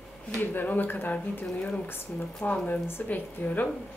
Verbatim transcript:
birden ona kadar videonun yorum kısmında puanlarınızı bekliyorum.